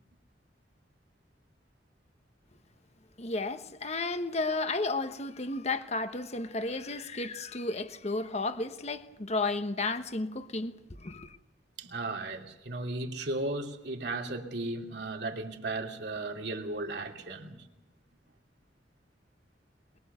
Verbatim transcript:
Yes, and uh, I also think that cartoons encourages kids to explore hobbies like drawing, dancing, cooking. Uh, yes, you know, it shows it has a theme uh, that inspires uh, real world actions.